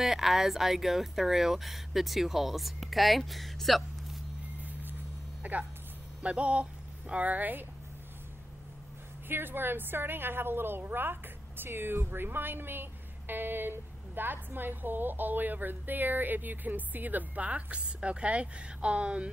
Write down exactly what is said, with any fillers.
it as I go through the two holes. Okay, so I got my ball. All right, here's where I'm starting. I have a little rock to remind me, and that's my hole all the way over there, if you can see the box. Okay, um